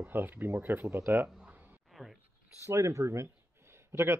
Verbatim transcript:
I'll have to be more careful about that. All right, slight improvement. I took out